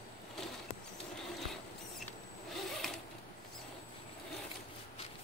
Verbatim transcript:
(no speech)